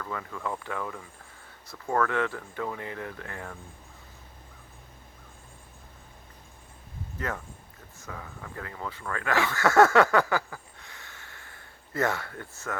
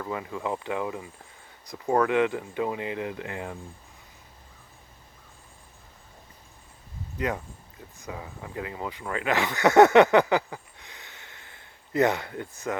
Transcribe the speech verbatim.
everyone who helped out and supported and donated, and yeah, it's uh, I'm getting emotional right now. Yeah, it's uh,